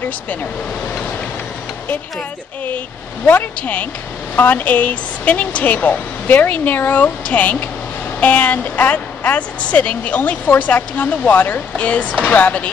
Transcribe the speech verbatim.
water spinner. It has a water tank on a spinning table, very narrow tank, and at, as it's sitting, the only force acting on the water is gravity.